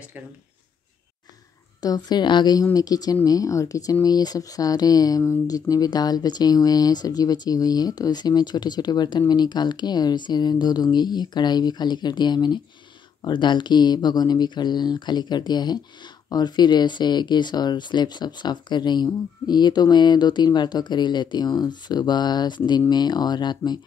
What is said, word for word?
करूँगी। तो फिर आ गई हूँ मैं किचन में, और किचन में ये सब सारे जितने भी दाल बचे हुए हैं, सब्ज़ी बची हुई है, तो उसे मैं छोटे छोटे बर्तन में निकाल के और इसे धो दूँगी। ये कढ़ाई भी खाली कर दिया है मैंने, और दाल की भगोने भी खाली कर दिया है, और फिर ऐसे गैस और स्लैब सब साफ़ कर रही हूँ। ये तो मैं दो तीन बार तो कर ही लेती हूँ, सुबह दिन में और रात में।